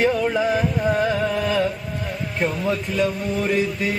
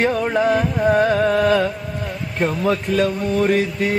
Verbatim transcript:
Kya makla muridi